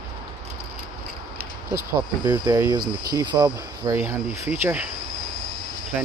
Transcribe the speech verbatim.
Just pop the boot there using the key fob, very handy feature.